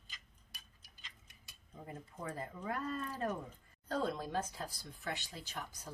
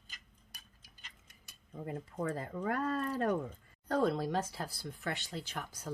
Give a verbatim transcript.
We're going to pour that right over. Oh, and we must have some freshly chopped cilantro.